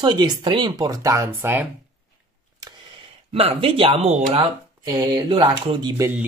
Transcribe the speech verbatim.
è di estrema importanza, eh. Ma vediamo ora eh, l'oracolo di Bellini.